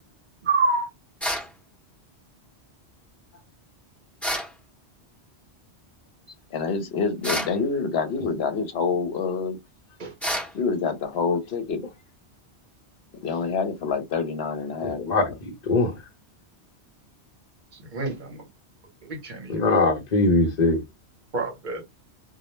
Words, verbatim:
And his, his, his, he would have got, he would have got his whole, uh, he would have got the whole ticket. They only had it for like thirty-nine and a half. What are you doing? We, we can't even. Nah, P V C. Prop bet.